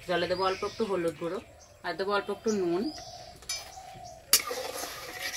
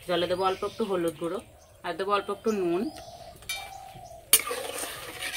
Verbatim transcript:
জলে দেবো অল্প একটু হলুদ গুঁড়ো আর দেবো অল্প একটু নুন।